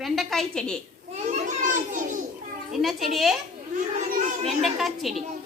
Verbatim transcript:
வெண்டைக்காய் செடி. என்ன செடி? வெண்டைக்காய் செடி.